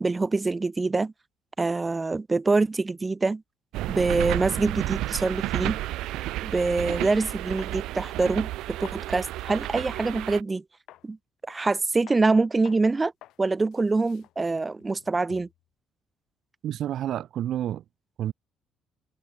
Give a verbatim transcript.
بالهوبيز الجديدة، آه ببارتي جديدة، بمسجد جديد تصلي فيه، بدرس ديني جديد تحضره، ببودكاست. هل أي حاجة من الحاجات دي حسيت إنها ممكن يجي منها، ولا دول كلهم آه مستبعدين؟ بصراحة لا، كله كله